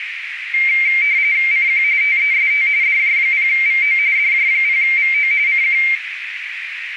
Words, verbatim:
(no speech)